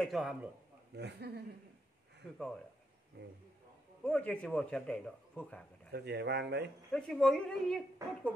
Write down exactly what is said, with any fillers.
cho hàm rồiคือก็อ่ะโอ้เจ๊สิบ่ชัดได้ดอกผู้ขาก็ได้จะสิให้วางได้จะสิบ่อยู่ได้อีก